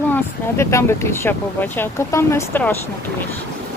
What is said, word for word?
Класно, а де там би кліща побачив? А котам не страшно кліщ.